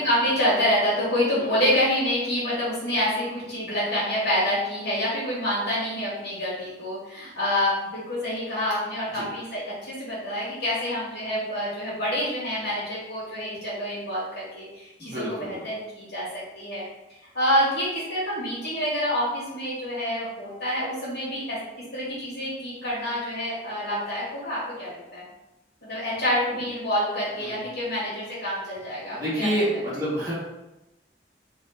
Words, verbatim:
काफ़ी चलता रहता है, तो कोई तो बोलेगा ही नहीं कि मतलब उसने ऐसी कुछ चीज़ गलतफ़हमियाँ पैदा की है या फिर कोई मानता नहीं है अपनी गलती को। अ, बिल्कुल सही कहा आपने और जी। काफ़ी सही अच्छे से बताया कि कैसे हम जो है अ, जो है बड़े जो हैं मैनेजर को जो है इस जगह इन्वॉल्व करके चीज़ों को बिल्कुल। बेहतर की जा सकती है। अ, ये किस तरह का मीटिंग वगैरह ऑफ़िस में जो है होता है, उस समय भी ऐस इस तरह की चीज़ें की करना जो है अ, लाभदायक होगा? आपको क्या लगता है? मतलब एचआर को भी इन्वॉल्व करके या फिर केवल मैनेजर से काम चल जाएगा? आपको क्या देखिए लगता है? मतलब